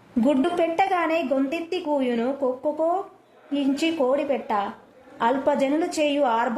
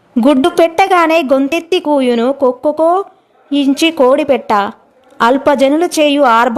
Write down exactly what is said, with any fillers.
గుడ్డు పెట్టగానే గొంతెత్తి కూయును కొక్కొకో ఇంచి కోడి పెట్ట. అల్పజనులు చేయు ఆర్భ